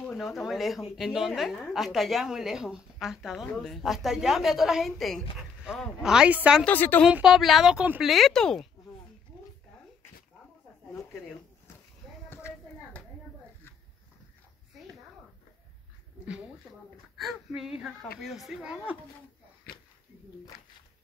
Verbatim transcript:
No, está muy lejos. ¿En dónde? Hasta allá, muy lejos. ¿Hasta dónde? Hasta allá, mira toda la gente. Oh, ay, santo, si esto es un poblado completo. No creo. Venga por este lado, venga por aquí. Sí, vamos. Mucho, vamos. Mi hija, rápido, sí, vamos.